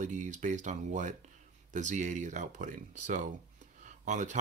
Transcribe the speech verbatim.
L E Ds based on what the Z eighty is outputting. So on the top